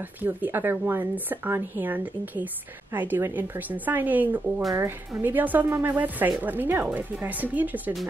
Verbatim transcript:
a few of the other ones on hand in case I do an in-person signing, or, or maybe I'll sell them on my website. Let me know if you guys would be interested in that.